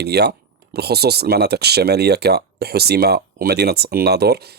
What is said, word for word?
بالخصوص المناطق الشمالية كحسيمة ومدينة الناظور